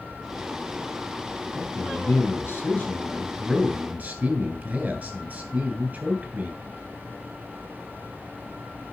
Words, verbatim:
After making a decision, I drove in steaming gas, and steam choked me.